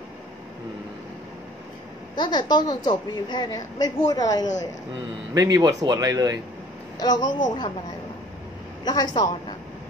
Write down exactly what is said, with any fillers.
ตั้งแต่ต้นจนจบมีอยู่แค่นี้ไม่พูดอะไรเลยอ่ะไม่มีบทสวดอะไรเลยเราก็งงทำอะไรวะแล้วใครสอนอ่ะ